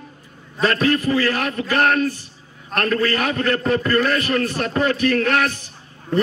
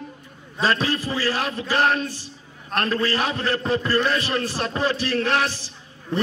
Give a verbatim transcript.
that if we have guns and we have the population supporting us,